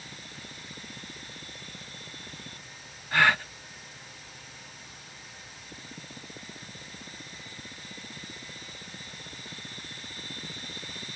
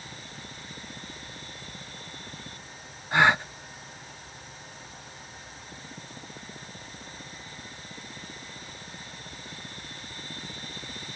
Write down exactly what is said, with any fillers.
(no speech)